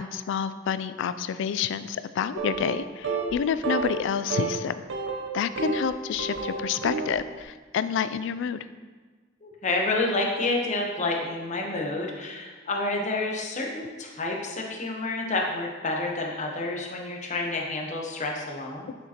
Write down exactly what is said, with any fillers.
small funny observations about your day, even if nobody else sees them. That can help to shift your perspective and lighten your mood. Okay, I really like the idea of lightening my mood. Are there certain types of humor that work better than others when you're trying to handle stress alone?